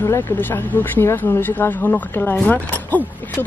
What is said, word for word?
Zo lekker, dus eigenlijk wil ik ze niet wegdoen. Dus ik ga ze gewoon nog een keer lijmen. Oh, ik viel